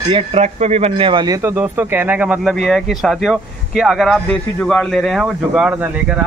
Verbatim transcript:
ये ट्रक पे भी बनने वाली है। तो दोस्तों कहने का मतलब ये है कि साथियों कि अगर आप देसी जुगाड़ ले रहे हैं वो जुगाड़ ना लेकर